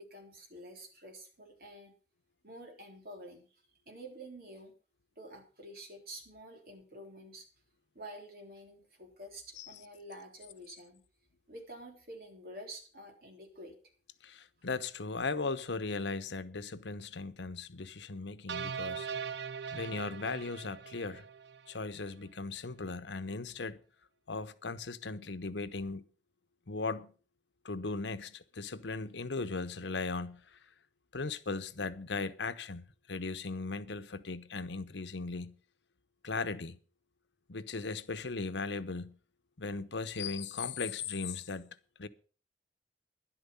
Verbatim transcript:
becomes less stressful and more empowering, enabling you to appreciate small improvements while remaining focused on your larger vision without feeling rushed or inadequate. That's true. I've also realized that discipline strengthens decision making because when your values are clear, choices become simpler, and instead of consistently debating what to do next, disciplined individuals rely on principles that guide action, reducing mental fatigue and increasingly clarity, which is especially valuable when pursuing complex dreams that